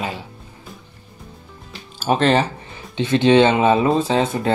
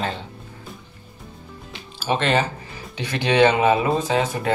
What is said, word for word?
Oke ya, di video yang lalu saya sudah